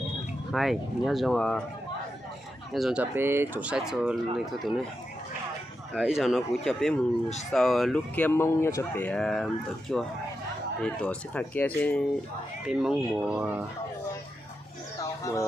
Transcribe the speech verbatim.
hai nhớ rằng nhớ rằng cho bé chủ sách cho lấy thôi tụi này ý rằng nó cũng cho bé một sau lúc kia mong nhớ cho bé tổ chua để tổ sẽ thằng kia sẽ bé mong mùa